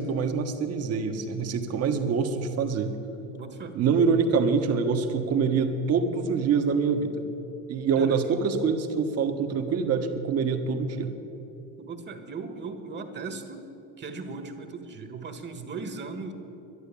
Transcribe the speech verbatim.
que eu mais masterizei, assim, a receita que eu mais gosto de fazer. Não ironicamente, é um negócio que eu comeria todos os dias da minha vida. E é uma das poucas coisas que eu falo com tranquilidade que eu comeria todo dia. Eu, eu, eu atesto que é de boa de comer todo dia. Eu passei uns dois anos